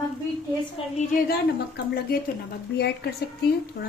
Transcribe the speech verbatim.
नमक भी टेस्ट कर लीजिएगा, नमक कम लगे तो नमक भी ऐड कर सकते हैं थोड़ा।